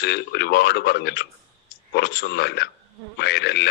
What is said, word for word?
ഒരുപാട് പറഞ്ഞിട്ടുണ്ട്, കുറച്ചൊന്നുമല്ല.